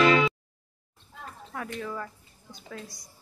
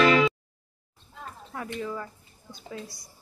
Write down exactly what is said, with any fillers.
How do you like this place?